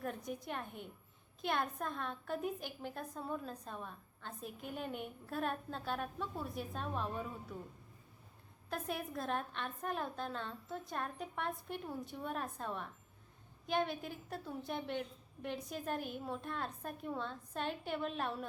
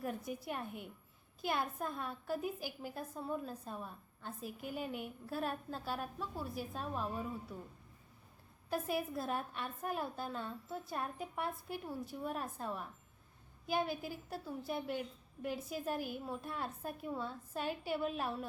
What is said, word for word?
गरजेचे आहे की आरसा हा कधीच एकमेकांसमोर नसावा. असे केल्याने घरात नकारात्मक ऊर्जेचा वावर होतो. तसेच घरात आरसा लावताना तो चार ते पाच फीट उंचीवर असावा. या व्यतिरिक्त तुमच्या बेड बेडशेजारी मोठा आरसा किंवा साईड टेबल लावणं